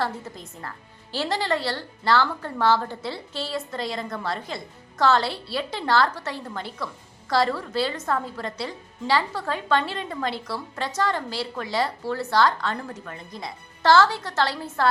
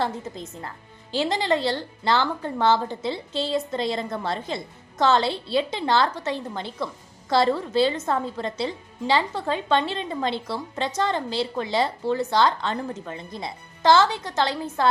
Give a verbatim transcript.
சந்தித்து பேசினார். இந்த நிலையில் நாமக்கல் மாவட்டத்தில் கே எஸ் திரையரங்கம் அருகில் காலை எட்டு நாற்பத்தைந்து மணிக்கும் கரூர் வேலுசாமிபுரத்தில் நண்பகல் பன்னிரண்டு மணிக்கும் பிரச்சாரம் மேற்கொள்ள போலீசார் அனுமதி வழங்கினர். தாவேக தலைமை